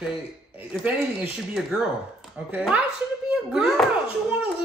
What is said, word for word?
Okay, if anything, it should be a girl. Okay. Why should it be a girl? What do you, what you want to